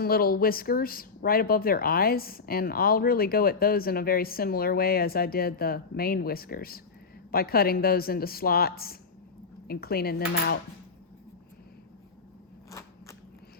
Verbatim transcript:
little whiskers right above their eyes, and I'll really go at those in a very similar way as I did the main whiskers, by cutting those into slots and cleaning them out.